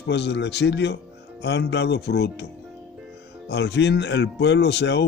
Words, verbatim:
después del exilio han dado fruto. Al fin el pueblo se ha